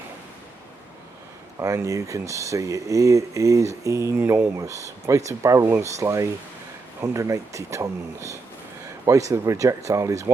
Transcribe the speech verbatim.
And you can see it, it is enormous. Weight of barrel and sleigh, one hundred eighty tons. Weight of the projectile is